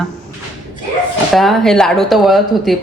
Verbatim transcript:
आता हे लाडू तर वळत होते